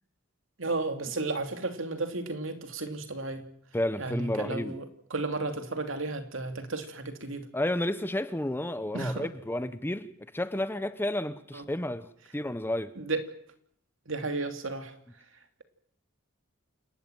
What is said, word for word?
اه بس ال- على فكرة الفيلم ده فيه كمية تفاصيل مش طبيعية. فعلا يعني فيلم انت رهيب. لو كل مرة تتفرج عليها هت- هتكتشف حاجات جديدة. ايوه انا لسه شايفه من وانا وانا قريب وانا كبير، اكتشفت ان في حاجات فعلا انا ما كنتش اه فاهمها كتير وانا صغير. دي دي حقيقة الصراحة.